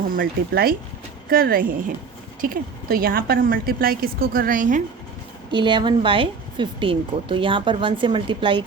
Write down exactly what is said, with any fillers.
हम मल्टीप्लाई कर रहे हैं, ठीक है। तो यहाँ पर हम मल्टीप्लाई किसको कर रहे हैं, इलेवन बाय फिफ्टीन को। तो यहाँ पर वन से मल्टीप्लाई